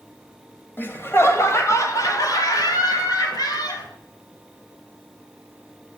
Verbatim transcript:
(no speech)